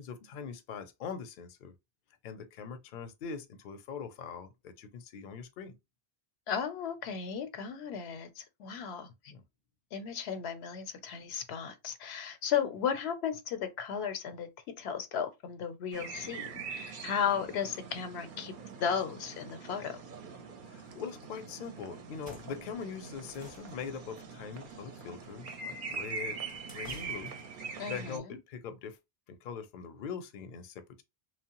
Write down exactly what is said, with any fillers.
of tiny spots on the sensor, and the camera turns this into a photo file that you can see on your screen. Oh, okay, got it. Wow. Yeah. Image hidden by millions of tiny spots. So, what happens to the colors and the details, though, from the real scene? How does the camera keep those in the photo? Well, it's quite simple. You know, the camera uses a sensor made up of tiny color filters like red, green, and blue that help Mm-hmm. it pick up different colors from the real scene in separate